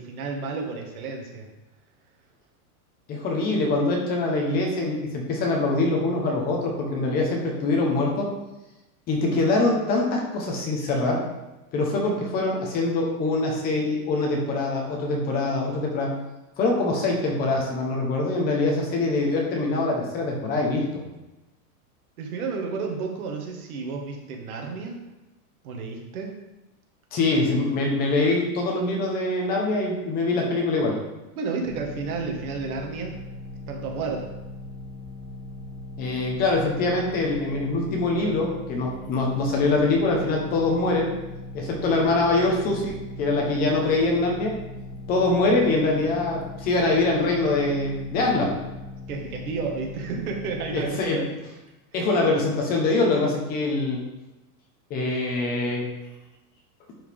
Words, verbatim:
final malo por excelencia. Es horrible cuando entran a la iglesia y se empiezan a aplaudir los unos a los otros porque en realidad siempre estuvieron muertos y te quedaron tantas cosas sin cerrar, pero fue porque fueron haciendo una serie, una temporada, otra temporada, otra temporada. Fueron como seis temporadas, si no recuerdo, y en realidad esa serie debió haber terminado la tercera temporada y listo. El final me recuerda un poco, no sé si vos viste Narnia o leíste. Sí, sí me, me leí todos los libros de Narnia y me vi las películas igual. Bueno, viste que al final, el final de Narnia, están todos muertos. Eh, claro, efectivamente, en el último libro, que no, no, no salió en la película, al final todos mueren, excepto la hermana mayor, Susie, que era la que ya no creía en Narnia, todos mueren y en realidad se iban a vivir al reino de, de Aslan. Que, que es Dios, ¿viste? es, es una representación de Dios, lo que pasa es que el... Eh,